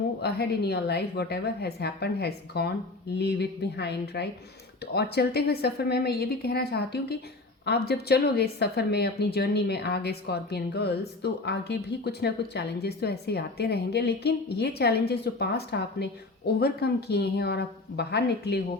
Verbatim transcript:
move ahead in your life. Whatever has happened has gone, leave it behind, right? तो और चलते हुए सफ़र में मैं ये भी कहना चाहती हूँ कि आप जब चलोगे इस सफ़र में, अपनी जर्नी में आगे स्कॉर्पियन गर्ल्स, तो आगे भी कुछ ना कुछ चैलेंजेस तो ऐसे आते रहेंगे, लेकिन ये चैलेंजेस जो पास्ट आपने ओवरकम किए हैं और आप बाहर निकले हो,